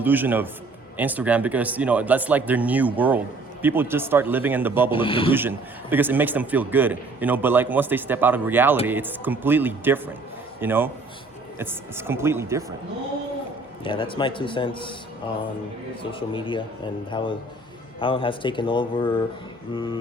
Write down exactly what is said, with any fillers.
Delusion of Instagram, because you know that's like their new world. People just start living in the bubble of delusion because it makes them feel good, you know. But like once they step out of reality, it's completely different, you know. It's it's completely different. Yeah, that's my two cents on social media and how it, how it has taken over. Um,